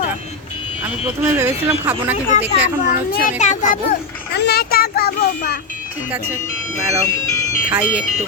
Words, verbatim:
আমি প্রথমে ভেবেছিলাম খাবো না, কিন্তু দেখে এখন মনে হচ্ছে আমি একটু খাবো। ঠিক আছে, দাঁড়াও খাই একটু।